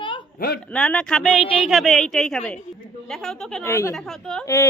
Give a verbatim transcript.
না না খাবে এইটাই খাবে এইটাই খাবে দেখাও তো কেন দেখাও তো এই